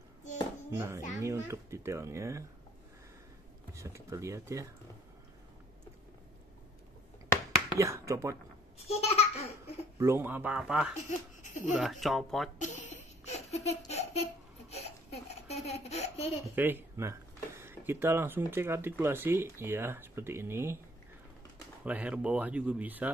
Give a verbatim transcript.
Nah, ini untuk detailnya bisa kita lihat ya. Ya, copot. Belum apa-apa, udah copot. Oke, nah kita langsung cek artikulasi ya, seperti ini. Leher bawah juga bisa.